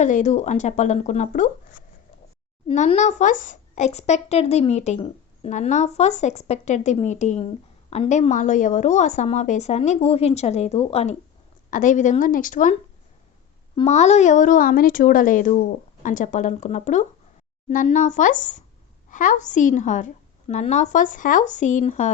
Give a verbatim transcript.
లేదు అని చెప్పాలనుకున్నప్పుడు none of us expected the meeting. None of us expected the meeting అంటే మాలో ఎవరు ఆ సమావేశాన్ని ఊహించలేదు అని. అదేవిధంగా నెక్స్ట్ వన్, మాలో ఎవరు ఆమెని చూడలేదు అని చెప్పాలనుకున్నప్పుడు none of us have seen her. None of us have seen her